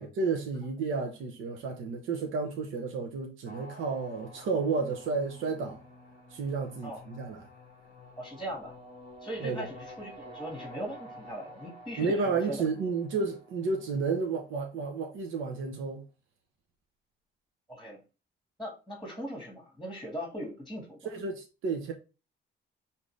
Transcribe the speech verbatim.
这个是一定要去学刷题的。就是刚初学的时候，就只能靠侧卧着摔摔倒去让自己哦停下来。哦，是这样的，所以最开始你初学者的时候，你是没有办法停下来的，你必须得没办法，你只你就是你就只能往往往往一直往前冲。OK，那那会冲出去吗？那个雪道会有个尽头吗？所以说，对前